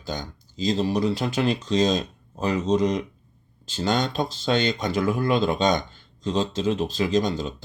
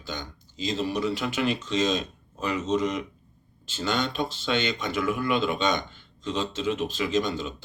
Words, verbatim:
이 눈물은 천천히 그의 얼굴을 지나 턱 사이의 관절로 흘러들어가 그것들을 녹슬게 만들었다.